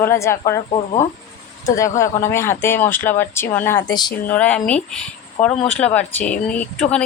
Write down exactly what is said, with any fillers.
OLA যা করার করব। তো দেখো এখন আমি হাতে মশলা বাটছি, মানে হাতে শিলনোড়ায় আমি বড় মশলা বাটছি। এমনি একটুখানি